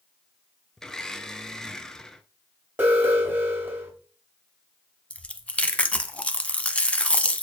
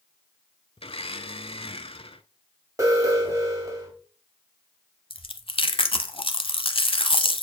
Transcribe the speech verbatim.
(no speech)